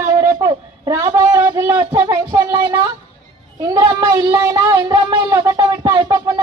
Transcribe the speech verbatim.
రేపు రాబోయే రోజుల్లో వచ్చే పెన్షన్లైనా ఇందిరమ్మ ఇల్లు అయినా ఇందిరమ్మ ఇల్లు ఒకటో విడత అయిపోకుండా